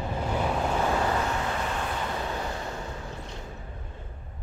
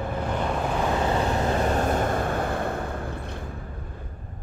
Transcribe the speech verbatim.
(no speech)